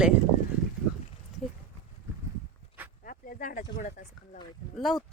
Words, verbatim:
आपल्या झाडाच्या बुडात असं पण लावायचं लावत